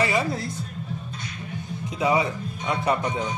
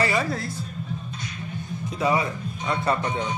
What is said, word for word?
Ai, olha isso. Que da hora. Olha a capa dela.